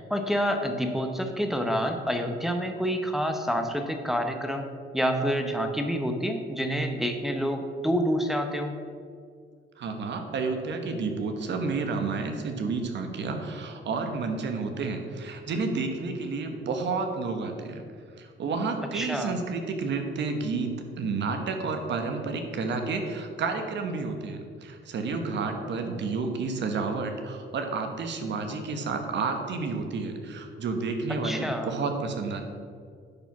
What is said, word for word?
और क्या दीपोत्सव के दौरान अयोध्या में कोई खास सांस्कृतिक कार्यक्रम या फिर झांकी भी होती है जिन्हें देखने लोग दूर दूर से आते हों? हाँ हाँ, अयोध्या के दीपोत्सव में रामायण से जुड़ी झांकियाँ और मंचन होते हैं, जिन्हें देखने के लिए बहुत लोग आते हैं। वहाँ कई अच्छा। सांस्कृतिक नृत्य, गीत, नाटक और पारंपरिक कला के कार्यक्रम भी होते हैं। सरयू घाट पर दियों की सजावट और आतिशबाजी के साथ आरती भी होती है, जो देखने वाले अच्छा। बहुत पसंद आती है।